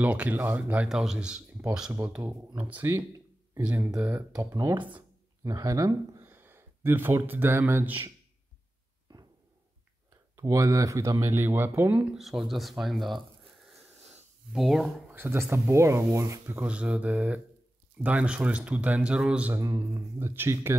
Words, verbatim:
Loki Lighthouse is impossible to not see. Is in the top north in Highland. Deal forty damage to wildlife with a melee weapon. So just find a boar. I suggest a boar or a wolf because uh, the dinosaur is too dangerous and the chicken